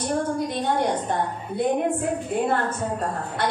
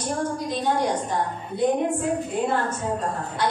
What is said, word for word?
जीव तुम्ही देणारे असता, लेने से देना अच्छा कहा है।